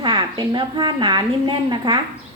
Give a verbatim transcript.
ค่ะเป็นเนื้อผ้าหนานิ่มแน่นนะคะ